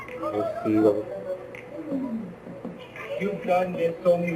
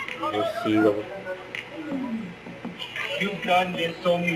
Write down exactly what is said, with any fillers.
Let's see. You've done this so many